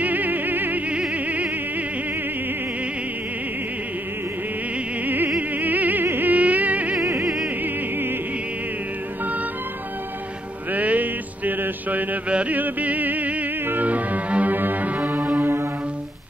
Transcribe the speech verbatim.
Weist ihr schöne, wer ihr bin?